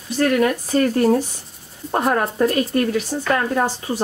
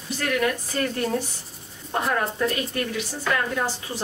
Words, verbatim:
Üzerine sevdiğiniz baharatları ekleyebilirsiniz. Ben biraz tuz